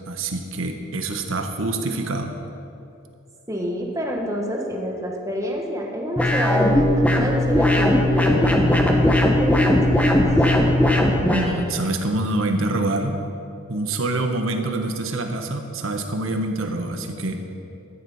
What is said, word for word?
Así que eso está justificado. Sí, pero entonces tienes la experiencia. Ella no se va a dar cuenta, solo se va a ¿Sabes cómo nos va a interrogar? Un solo momento que tú estés en la casa, sabes cómo ella me interroga, así que